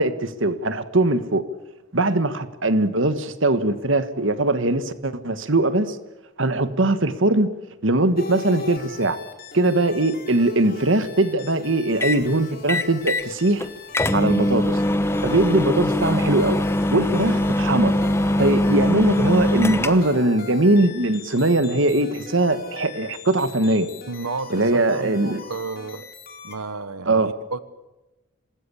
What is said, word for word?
بدات تستوي هنحطهم من فوق. بعد ما حط البطاطس استوت والفراخ يعتبر هي لسه مسلوقه بس، هنحطها في الفرن لمده مثلا تلت ساعه كده. بقى ايه ال- الفراخ تبدا بقى ايه اي دهون في الفراخ تبدا تسيح على البطاطس، فبيدي البطاطس طعم حلو قوي والفراخ تتحمر، فيعمل لك اللي هو المنظر الجميل للصينيه اللي هي ايه تحسها ح- قطعه فنيه اه اللي هي تحسها ال... فوق آه، ما يعني اه